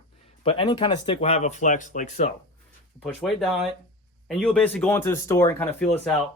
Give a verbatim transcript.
But any kind of stick will have a flex like so. You push weight down it, and you'll basically go into the store and kind of feel this out